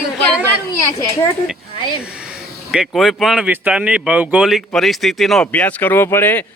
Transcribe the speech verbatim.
કે કોઈ પણ વિસ્તારની ભૌગોલિક પરિસ્થિતિનો અભ્યાસ કરવો પડે,